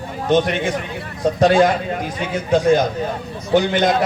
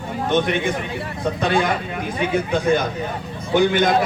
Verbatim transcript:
दूसरी किस्त सत्तर हजार, तीसरी किस्त दस हजार, कुल मिलाकर